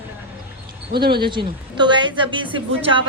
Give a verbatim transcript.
उधर हो जा चीनू। तो गाइस अभी सिब्बू चावल